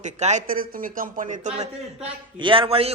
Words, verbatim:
ते काहीतरी तुम्ही कंपनी तुम्ही यार बाई